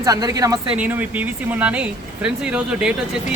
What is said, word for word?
అందరికీ నమస్తే, నేను మీ పీవీసీ మున్నాని. ఫ్రెండ్స్, ఈరోజు డేట్ వచ్చేసి